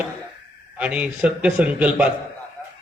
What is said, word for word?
आणि सत्य संकल्पात